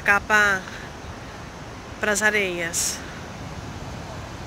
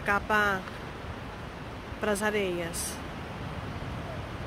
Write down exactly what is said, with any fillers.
Cá para as areias.